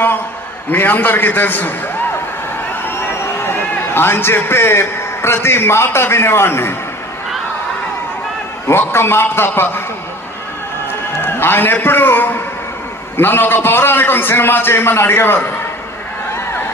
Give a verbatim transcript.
మీ అందరికీ తెలుసు. ఆయన చెప్పే ప్రతి మాట వినేవాడిని, ఒక్క మాట తప్ప. ఆయన ఎప్పుడు నన్ను ఒక పౌరాణికం సినిమా చేయమని అడిగేవారు.